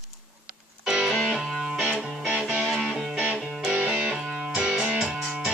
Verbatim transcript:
(no speech)